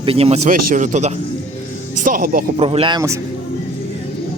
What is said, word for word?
Піднімемось вище вже туди. З того боку прогуляємося.